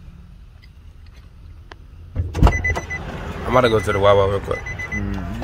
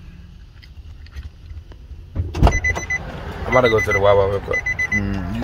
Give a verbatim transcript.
I'm about to go to the Wawa real quick. Mm.